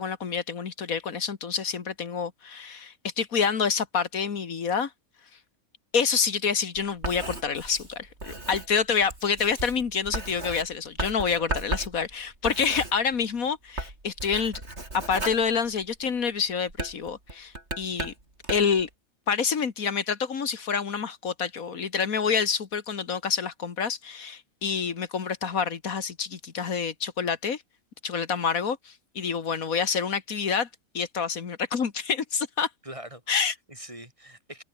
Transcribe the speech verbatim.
con la comida, tengo un historial con eso, entonces siempre tengo, estoy cuidando esa parte de mi vida. Eso sí, yo te voy a decir, yo no voy a cortar el azúcar. Al pedo te voy a, porque te voy a estar mintiendo si te digo que voy a hacer eso. Yo no voy a cortar el azúcar. Porque ahora mismo estoy en, aparte de lo de la ansiedad, yo estoy en un episodio depresivo. Y el, parece mentira, me trato como si fuera una mascota. Yo literal me voy al súper cuando tengo que hacer las compras y me compro estas barritas así chiquititas de chocolate, de chocolate amargo. Y digo, bueno, voy a hacer una actividad y esta va a ser mi recompensa. Claro, y sí. Es